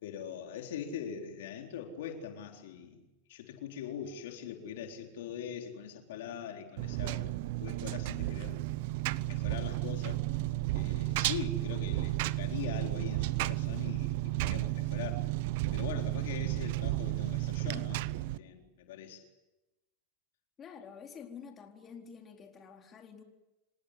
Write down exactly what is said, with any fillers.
pero a veces, viste, desde adentro cuesta más y, y yo te escucho y digo, uy, yo si le pudiera decir todo eso, con esas palabras y con ese buen corazón de querer mejorar las cosas, eh, sí, creo que le tocaría algo ahí en su corazón y, y podríamos mejorar. Pero bueno, capaz que ese es el trabajo que tengo que hacer yo, ¿no? Este, me parece. Claro, a veces uno también tiene que trabajar en